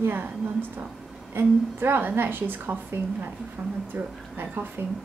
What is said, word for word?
Yeah, non-stop. And throughout the night she's coughing, like from her throat, like coughing.